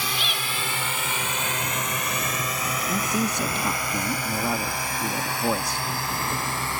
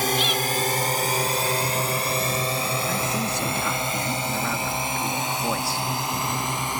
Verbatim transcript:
I sing so top ten in a rubber with a voice.